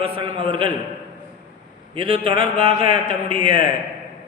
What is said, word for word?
வசல்லம் அவர்கள் இது தொடர்பாக தம்முடைய